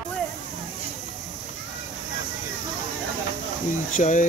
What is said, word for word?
चाय